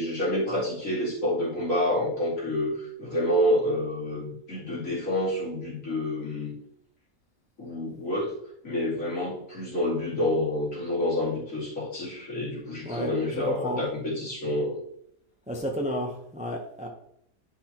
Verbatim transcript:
J'ai jamais pratiqué les sports de combat en tant que vraiment, heu, but de défense ou but de, mmh, ou ou autre, mais vraiment plus dans le but dans toujours dans un but, heu, sportif et du coup, j'ai toujours Ouais, aimé je faire, heu, de la comprends. compétition. À certain heure, ouais, ah.